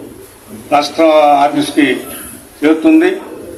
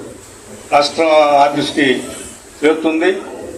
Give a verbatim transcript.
రాష్ట్ర ఆఫీస్కి చేరుతుంది.